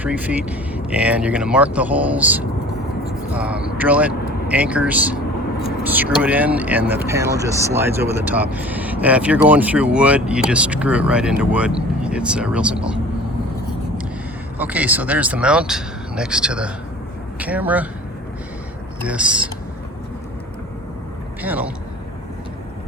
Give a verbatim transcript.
three feet, and you're going to mark the holes, um, drill it, anchors, screw it in, and the panel just slides over the top. Uh, if you're going through wood, you just screw it right into wood. It's uh, real simple. Okay, so there's the mount next to the camera. This panel